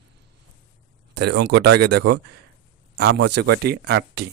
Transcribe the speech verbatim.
তাহলে অঙ্কটা আগে দেখো, আম হচ্ছে কয়টি? আটটি।